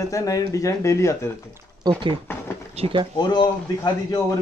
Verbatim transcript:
रहते हैं, नए डिजाइन डेली आते रहते हैं। ओके ठीक है। और दिखा दीजिए ओवर